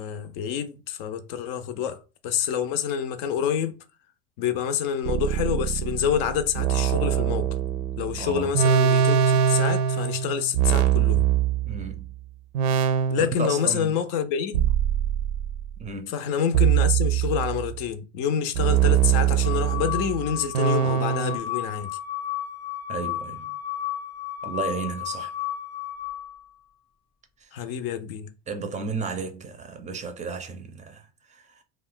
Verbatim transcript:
بعيد فبضطر اخد وقت، بس لو مثلا المكان قريب بيبقى مثلا الموضوع حلو، بس بنزود عدد ساعات الشغل في الموقع. لو الشغل اه. مثلا بيتم ست ساعات فهنشتغل الست ساعات كلهم. امم وانت لكن لو مثلا اصلا. الموقع بعيد امم فاحنا ممكن نقسم الشغل على مرتين، يوم نشتغل ثلاث ساعات عشان نروح بدري وننزل تاني يوم او بعدها بيومين عادي. ايوه ايوه. الله يعينك يا صاحبي. حبيبي يا كبير. ابقى طمنا عليك يا باشا كده، عشان